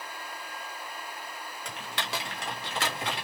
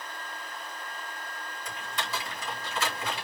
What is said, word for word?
(no speech)